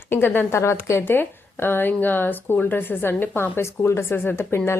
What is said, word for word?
ఇంకా దాని తర్వాతకైతే ఇంకా స్కూల్ డ్రెస్సెస్ అండి, పాప స్కూల్ డ్రెస్సెస్ అయితే పిండాలి